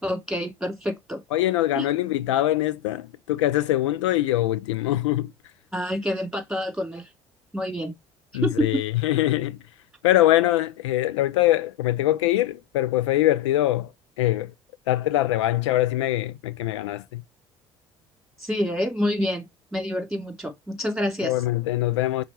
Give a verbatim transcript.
Ok, perfecto. Oye, nos ganó el invitado en esta. Tú que haces segundo y yo último. Ay, quedé empatada con él. Muy bien. Sí. Pero bueno, eh, ahorita me tengo que ir, pero pues fue divertido eh, darte la revancha. Ahora sí me, me- que me ganaste. Sí, ¿eh? Muy bien. Me divertí mucho. Muchas gracias. Igualmente, nos vemos.